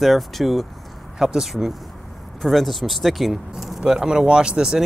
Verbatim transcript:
there to help this from prevent this from sticking. But I'm going to wash this anyway.